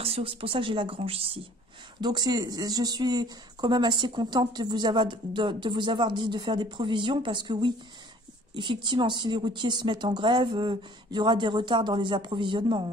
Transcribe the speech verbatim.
C'est pour ça que j'ai la grange ici. Donc, je suis quand même assez contente de vous, avoir, de, de vous avoir dit de faire des provisions parce que oui, effectivement, si les routiers se mettent en grève, euh, il y aura des retards dans les approvisionnements.